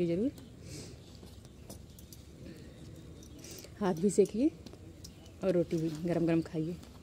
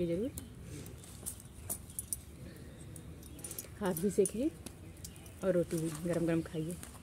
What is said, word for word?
जरूर हाथ भी सेकिए और रोटी भी गरम गरम खाइए।